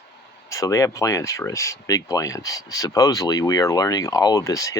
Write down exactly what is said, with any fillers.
So they have plans for us, big plans. Supposedly, we are learning all of this